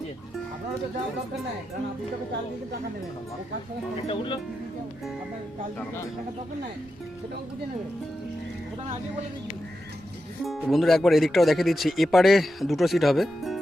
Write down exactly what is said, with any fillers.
আপনারা তো যাওয়ার দরকার নাই, কারণ আপনি তো চাল দিয়ে টাকা নেবেন। এটা উঠলো আপনার চাল দিয়ে টাকা দরকার নাই, সেটাও বুঝে নেবেন, ওটা আমি আগে বলে দিচ্ছি। বন্ধুরা একবার এদিকটাও দেখে দিচ্ছি, এপারে দুটো সিট হবে।